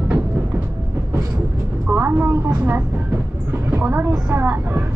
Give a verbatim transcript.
ご案内いたします。この列車は